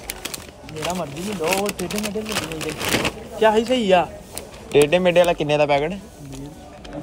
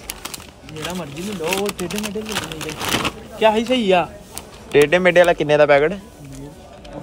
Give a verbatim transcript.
मेरा मर्जी नहीं लो टेढ़े मेढ़े क्या है सही है टेढ़े मेढ़े वाला किन्ने दा पैकेट